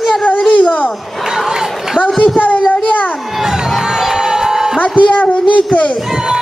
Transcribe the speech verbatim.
Rodrigo, Bautista Belorián, Matías Benítez.